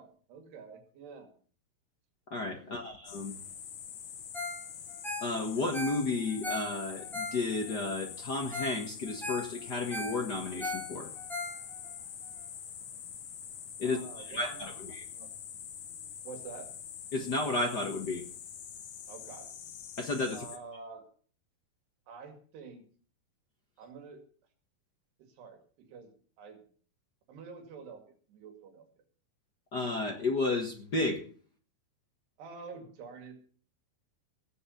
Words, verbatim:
Okay, yeah. All right. Um, uh, what movie uh, did uh, Tom Hanks get his first Academy Award nomination for? It is not what I thought it would be. What's that? It's not what I thought it would be. Okay. I said that the th- Uh, I think I'm gonna. It's hard because I. I'm gonna go with Philadelphia. I'm gonna go with Philadelphia. Uh, it was Big. Oh darn it!